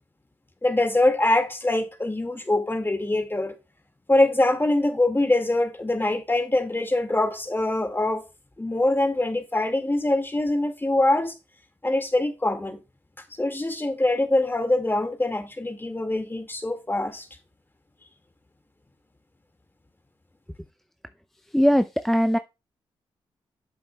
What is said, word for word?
The desert acts like a huge open radiator. For example, in the Gobi Desert, the nighttime temperature drops uh, of more than twenty-five degrees Celsius in a few hours, and it's very common. So it's just incredible how the ground can actually give away heat so fast. Yet, and